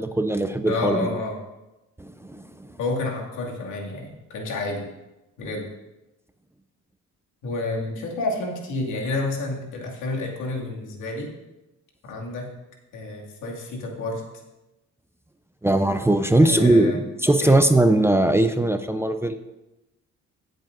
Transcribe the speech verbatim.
كلنا بنحب اه الحوار ده. اه اه هو كان عبقري كمان يعني، ما كانش عادي بجد. وشفت بقى افلام كتير يعني. انا مثلا الافلام الايكونيك بالنسبه لي عندك فايف فيت ابارت. لا ما اعرفوش. انت ش- شفت مثلا اي فيلم من افلام مارفل؟